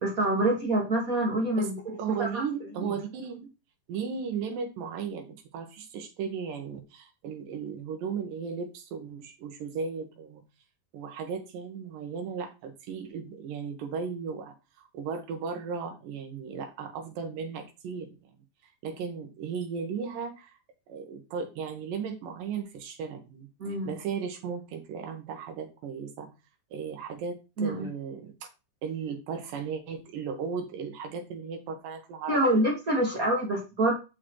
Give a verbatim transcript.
بس تعاملاتي كانت مثلًا قولي بس من هو ستة ليه هو وعشرين. ليه ليه limit معين أنتِ ما تعرفيش تشتري يعني ال الهدوم اللي هي لبس وش وشوزات و وحاجات يعني معينة لأ، في ال يعني دبي و وبرضه برّه يعني لأ، أفضل منها كتير يعني، لكن هي ليها آآ ط يعني limit معين في الشرا يعني، إمم. مفارش ممكن تلاقي عندها حاجات كويسة، آآ حاجات إمم، إمم. البرفانات، العود، الحاجات اللي هي البرفانات العربي. هو اللبس مش أوي بس بر